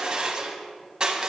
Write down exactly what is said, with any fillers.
(no speech)